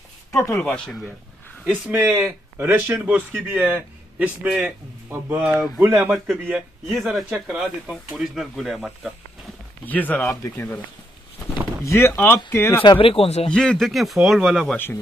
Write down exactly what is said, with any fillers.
Total wash and where. इसमें Russian Bose की भी है, इसमें गुल अहमद का भी है। ये जरा चेक करा देता हूँ ओरिजिनल गुल अहमद का। ये जरा आप देखें, जरा ये आपके फैब्रिक कौन सा है? ये देखें फॉल वाला वॉशिंग